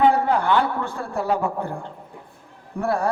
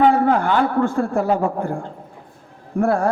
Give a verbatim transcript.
ಮಾಡಿದ್ಮೇಲೆ ಹಾಲು ಕುಡಿಸ್ತಿರ್ತಾರಲ್ಲ ಭಕ್ತರು ಅಂದ್ರೆ